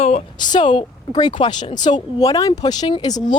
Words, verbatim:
So, so great question. So what I'm pushing is look